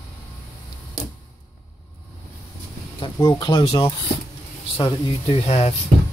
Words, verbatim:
that will close off so that you do have